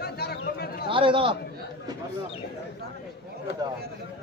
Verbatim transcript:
আরে দাও